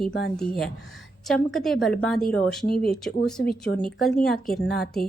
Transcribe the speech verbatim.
ਬਣਦੀ ਹੈ। ਚਮਕਦੇ ਬਲਬਾਂ ਦੀ ਰੋਸ਼ਨੀ ਵਿੱਚ ਉਸ ਵਿੱਚੋਂ ਨਿਕਲਦੀਆਂ ਕਿਰਨਾਂ ਅਤੇ